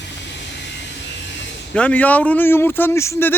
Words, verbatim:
Yani yavrunun yumurtanın üstünde de